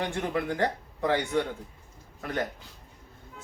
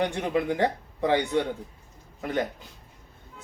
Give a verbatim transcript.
അഞ്ച് രൂപ ഇതിൻ്റെ പ്രൈസ് വരുന്നത്. കണ്ടില്ലേ?